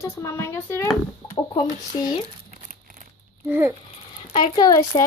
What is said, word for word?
Ta, tamamen gösteriyorum. O komik şeyi. Arkadaşlar